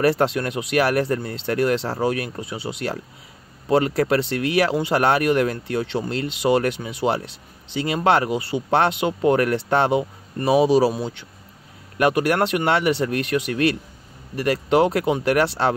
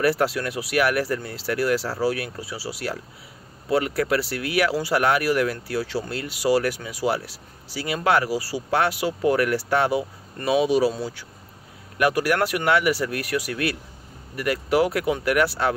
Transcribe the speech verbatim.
prestaciones sociales del Ministerio de Desarrollo e Inclusión Social, por el que percibía un salario de veintiocho mil soles mensuales. Sin embargo, su paso por el Estado no duró mucho. La Autoridad Nacional del Servicio Civil detectó que Contreras había